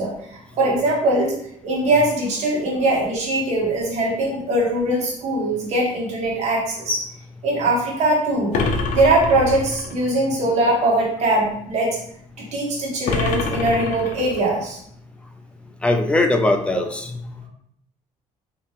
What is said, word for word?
For examples, India's Digital India initiative is helping uh, rural schools get internet access. In Africa, too, there are projects using solar powered tablets to teach the children in a remote areas. I've heard about those.